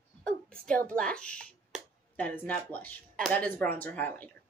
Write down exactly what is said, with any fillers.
Oh, still blush? That is not blush. Oh. That is bronzer highlighter.